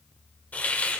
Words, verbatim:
(no speech)